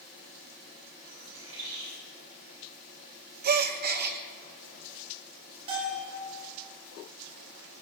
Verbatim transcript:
(no speech)